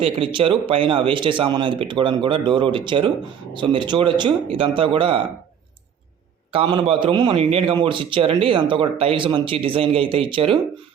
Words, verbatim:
ఇక్కడ ఇచ్చారు. పైన వేస్టేజ్ సామాన్ అనేది పెట్టుకోవడానికి కూడా డోర్ ఒకటి ఇచ్చారు. సో మీరు చూడొచ్చు ఇదంతా కూడా కామన్ బాత్రూమ్. మన ఇండియన్ కమోడ్స్ ఇచ్చారండి. ఇదంతా కూడా టైల్స్ మంచి డిజైన్గా అయితే ఇచ్చారు.